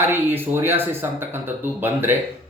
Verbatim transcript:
ಈ ಸೋರಿಯಾಸಿಸ್ ಅಂತಕ್ಕಂಥದ್ದು ಬಂದರೆ